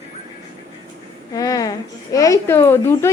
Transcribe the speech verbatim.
হ্যাঁ এই তো দুটোই